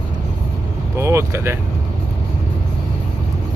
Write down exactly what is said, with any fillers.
Погодка де?